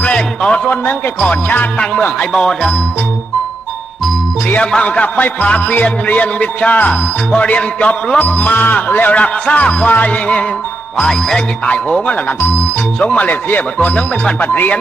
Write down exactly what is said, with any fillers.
แปลงต่อส่วนหนึ่งแกขอชาติตั้งเมืองไอบอดอะเสียบังกับไม่พาเพียนเรียนวิชาพอเรียนจบลบมาแล้วรักษาควายควายแพ้กี่ตายโหงนั่นแหละนั่นส่งมาเลเซียมาตัวนึงเป็นพันปัดเรียน